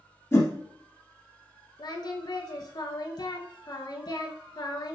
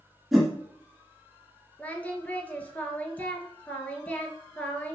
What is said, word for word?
London Bridge is falling down, falling down, falling